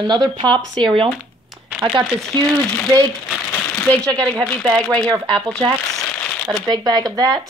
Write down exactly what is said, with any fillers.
Another Pop cereal. I got this huge, big, big, gigantic, heavy bag right here of Apple Jacks. Got a big bag of that.